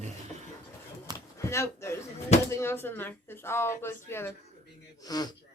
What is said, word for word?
Nope, there's nothing else in there. This all goes together. Mm.